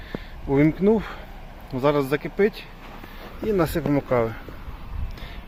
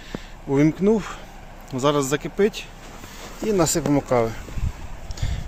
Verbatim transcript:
Увімкнув, зараз закипить і насипемо кави.